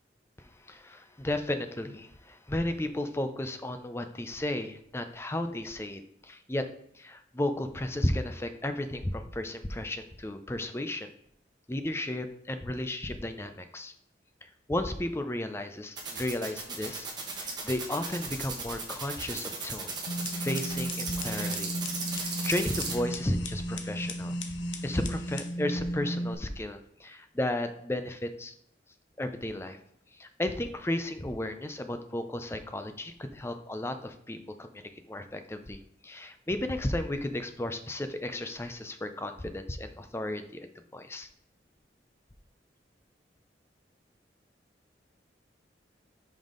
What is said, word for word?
Definitely. Many people focus on what they say, not how they say it. Yet, vocal presence can affect everything from first impression to persuasion, leadership, and relationship dynamics. Once people realizes, realize this, they often become more conscious of tone, pacing, and clarity. Training the voice isn't just professional. It's a prof- it's a personal skill that benefits everyday life. I think raising awareness about vocal psychology could help a lot of people communicate more effectively. Maybe next time we could explore specific exercises for confidence and authority in the voice.